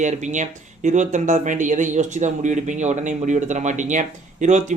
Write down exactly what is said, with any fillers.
இருப்பீங்க. இருபத்தி ரெண்டாவது பாயிண்ட் எதையும் யோசிச்சு தான் முடிவெடுப்பீங்க, உடனே முடிவெடுத்துட மாட்டீங்க. இருபத்தி